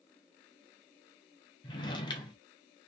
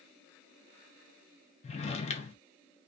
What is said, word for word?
(no speech)